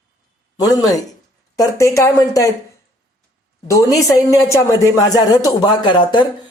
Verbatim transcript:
म्हणून तर ते काय म्हणतायत, दोन्ही सैन्याच्या मध्ये माझा रथ उभा करा. तर